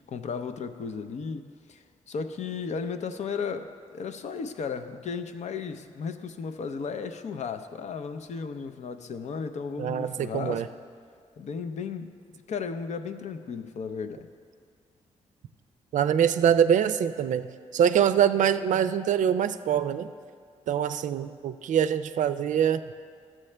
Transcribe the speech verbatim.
comprava outra coisa ali. Só que a alimentação era, era só isso, cara. O que a gente mais, mais costuma fazer lá é churrasco. Ah, vamos se reunir no final de semana, então vamos no Ah, sei como churrasco. é. É bem, bem. Cara, é um lugar bem tranquilo, pra falar a verdade. Lá na minha cidade é bem assim também. Só que é uma cidade mais, mais do interior, mais pobre, né? Então, assim, o que a gente fazia.